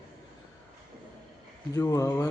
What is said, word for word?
જો આવા